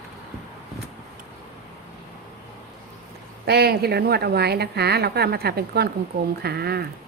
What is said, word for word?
แป้งที่เรานวดเอาไว้นะคะเราก็เอามาทำเป็นก้อนกลมๆค่ะ